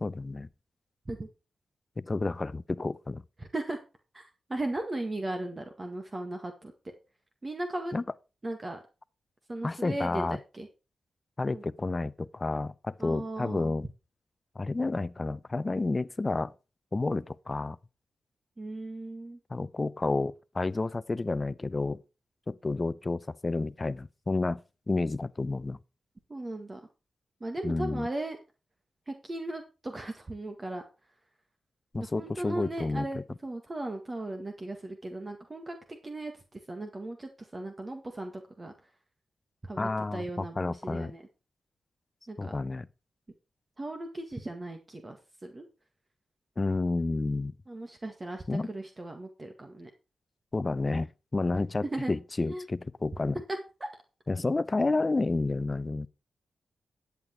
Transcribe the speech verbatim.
そうだね。せっかくだから持ってこうかな。あれ何の意味があるんだろう、あのサウナハットって。みんなかぶっ、なんか、なんか、そのスウェーデンだっけ？垂れてこないとか、あと多分、あれじゃないかな、体に熱がこもるとか、うーん。多分効果を倍増させるじゃないけど、ちょっと増長させるみたいな、そんなイメージだと思うな。そうなんだ。まあでも多分あれ、ひゃく均のとかだと思うから、まあ相当しょぼいと思うけど。あれ、そう、ただのタオルな気がするけど、なんか本格的なやつってさ、なんかもうちょっとさ、なんかのっぽさんとかがかぶってたような帽子だよね。なんか、そうだね。タオル生地じゃない気がする。うーん。もしかしたら明日来る人が持ってるかもね。そうだね。まあなんちゃってで一応つけてこうかな。いや、そんな耐えられないんだよな、でも。